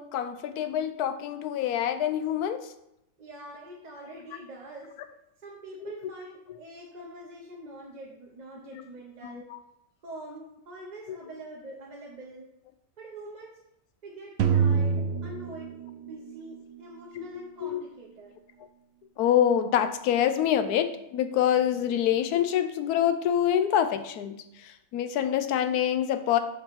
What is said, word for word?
comfortable talking to A I than humans? Yeah, it already does. Some people find a conversation non non judgmental, calm, always available, available. But humans, we get tired, annoyed, busy, emotional, and complicated. Oh, that scares me a bit because relationships grow through imperfections, misunderstandings,